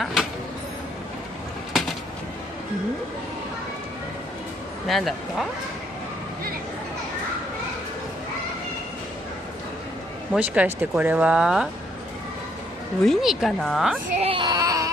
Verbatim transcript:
ん？なんだった？もしかしてこれはウィニーかな？